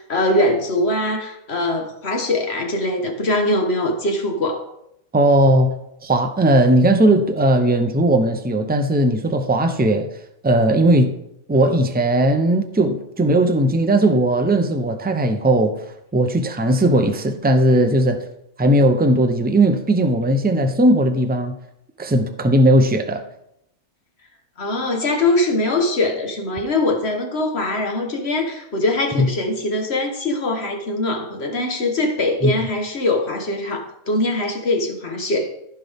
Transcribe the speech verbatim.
呃，远足啊，呃，滑雪呀、之类的，不知道你有没有接触过？哦，滑，呃，你刚才说的呃远足我们是有，但是你说的滑雪，呃，因为我以前就就没有这种经历，但是我认识我太太以后，我去尝试过一次，但是就是还没有更多的机会，因为毕竟我们现在生活的地方是肯定没有雪的。哦，加州是没有雪的，是吗？因为我在温哥华，然后这边我觉得还挺神奇的，虽然气候还挺暖和的，但是最北边还是有滑雪场，冬天还是可以去滑雪。